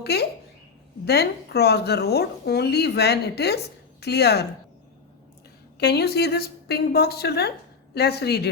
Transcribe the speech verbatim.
okay, then cross the road only when it is clear. Can you see this pink box, children? Let's read it.